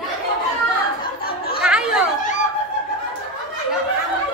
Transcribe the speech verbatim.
Ayo.